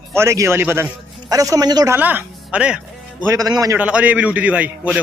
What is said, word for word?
और एक ये वाली पतंग, अरे उसका मंजा तो उठा ला, अरे वो वाली पतंग का मंजा उठा ला। और ये भी लूटी थी भाई, वो देखो।